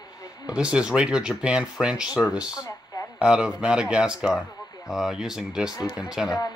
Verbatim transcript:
This is Radio Japan French service out of Madagascar uh, using disc loop antenna.